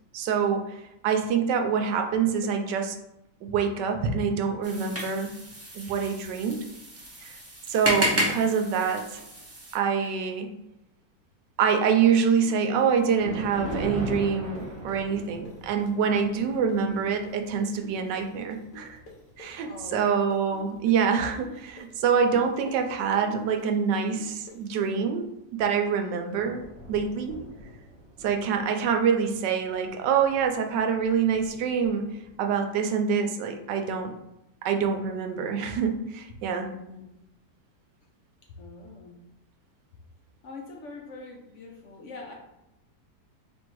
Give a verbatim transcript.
So I think that what happens is I just wake up and I don't remember what I dreamed. So because of that, I I, I usually say, oh, I didn't have any dream or anything. And when I do remember it, it tends to be a nightmare. So, yeah. So I don't think I've had like a nice dream that I remember lately. So I can't I can't really say like, oh yes, I've had a really nice dream about this and this. Like I don't I don't remember. Yeah. Oh, oh, it's a very, very beautiful. Yeah,